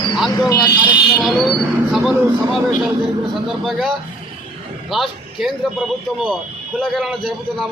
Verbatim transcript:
ఆందోళన కార్యక్రమాలు సభలు సమావేశాలు జరిపిన సందర్భంగా రాష్ట్ర కేంద్ర ప్రభుత్వము కులగణన జరుపుతున్నాము.